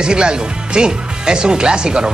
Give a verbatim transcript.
Decirle algo. Sí, es un clásico,